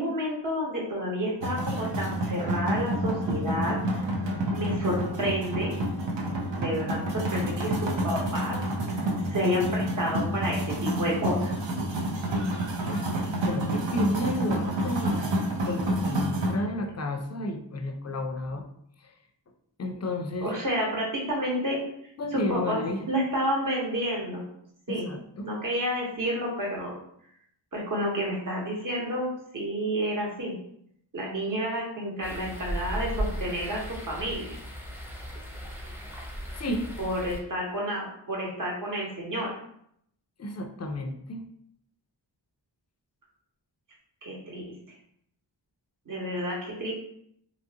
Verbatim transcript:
un momento donde todavía estaba como tan cerrada la sociedad, me sorprende, de verdad me sorprende que sus papás se hayan prestado para este tipo de cosas. Porque siempre fuera de la casa y pues les colaboraba. Entonces. O sea, prácticamente pues sus sí, papás la estaban vendiendo. Sí, exacto. No quería decirlo, pero pues con lo que me estás diciendo, sí era así. La niña era la encargada de sostener a su familia. Sí. Por estar con, la, por estar con el Señor. Exactamente. Qué triste. De verdad, qué triste.